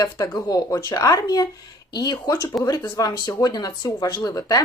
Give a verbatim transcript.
в ТГГО «Очі армії». І хочу поговорити з вами сьогодні на цю важливу тему.